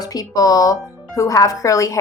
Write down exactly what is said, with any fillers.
people who have curly hair